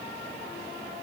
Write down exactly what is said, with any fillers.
(no speech)